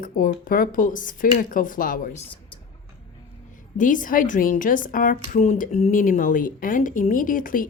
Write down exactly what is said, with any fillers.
or purple spherical flowers. These hydrangeas are pruned minimally and immediately